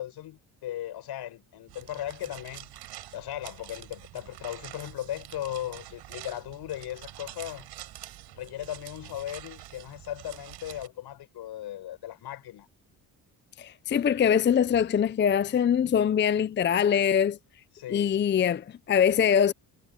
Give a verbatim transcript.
traducción, de, o sea, en, en tiempo real que también, o sea, la, porque traducir, por ejemplo, textos, literatura y esas cosas, requiere también un saber que no es exactamente automático de, de las máquinas. Sí, porque a veces las traducciones que hacen son bien literales Sí, y eh, a veces,